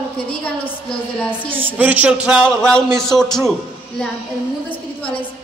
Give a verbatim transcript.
lo que digan los, los de la ciencia. Spiritual realm is so true. La, el mundo espiritual es